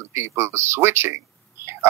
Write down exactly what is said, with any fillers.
people switching.